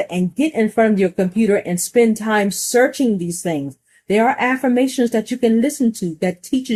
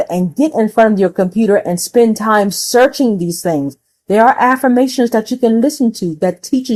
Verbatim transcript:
and get in front of your computer and spend time searching these things. There are affirmations that you can listen to that teaches